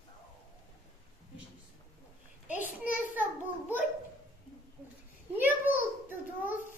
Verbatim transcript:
İşte bulbul. Ne buldunuz?